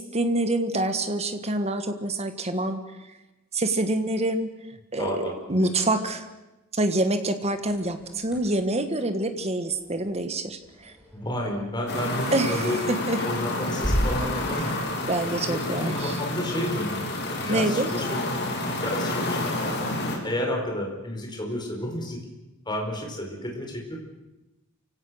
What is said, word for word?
dinlerim. Ders çalışırken daha çok mesela keman sesi dinlerim. Ee, mutfakta yemek yaparken yaptığım yemeğe göre bile playlistlerim değişir. Vay ben ben böyle fotoğrafların sesi falan yaparım. Ben de çok yani. Kafamda şey böyle. Neydi? Eğer arkada bir müzik çalıyorsa bu müzik karmaşıksa dikkatimi çekiyor.